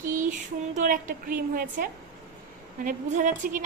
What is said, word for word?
কি সুন্দর একটা ক্রিম হয়েছে, মানে বোঝা যাচ্ছে কি